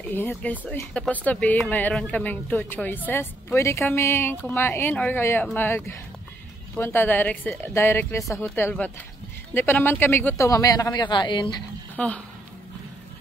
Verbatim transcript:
Init guys, uy. Tapos tabi, mayroon kaming two choices. Pwede kaming kumain or kaya magpunta direct, directly sa hotel. But hindi pa naman kami gutom, mamaya na kami kakain. Oh.